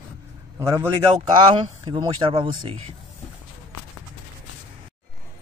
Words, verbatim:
Agora eu vou ligar o carro e vou mostrar pra vocês.